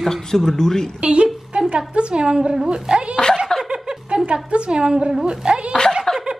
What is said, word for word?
Kaktusnya berduri. Iya, kan kaktus memang berduri. Kan kaktus memang berduri.